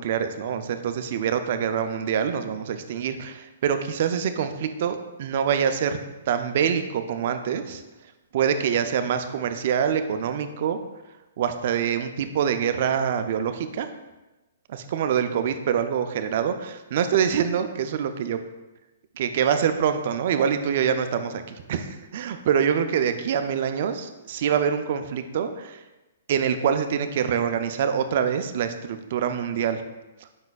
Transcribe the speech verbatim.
nucleares, ¿no? O sea, entonces si hubiera otra guerra mundial nos vamos a extinguir. Pero quizás ese conflicto no vaya a ser tan bélico como antes, puede que ya sea más comercial, económico, o hasta de un tipo de guerra biológica, así como lo del COVID, pero algo generado. No estoy diciendo que eso es lo que yo, que, que va a ser pronto, ¿no? Igual y tú y yo ya no estamos aquí. Pero yo creo que de aquí a mil años sí va a haber un conflicto en el cual se tiene que reorganizar otra vez la estructura mundial.